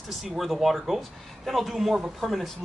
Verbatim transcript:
to see where the water goes. Then I'll do more of a permanent solution.